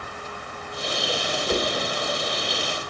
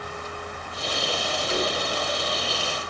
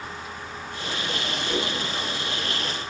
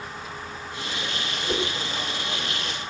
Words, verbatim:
(no speech)